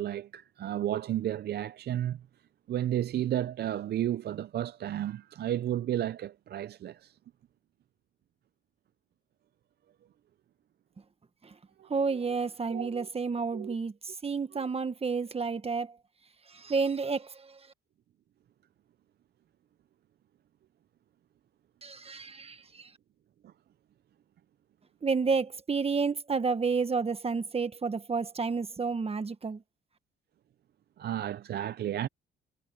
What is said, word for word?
like uh, watching their reaction when they see that uh, view for the first time. Uh, it would be like a priceless. Oh, yes, I feel the same about beach. Seeing someone face light up when they ex- when they experience other waves or the sunset for the first time is so magical. Ah, exactly. And